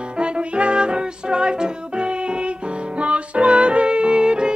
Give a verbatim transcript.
and we ever strive to be most worthy.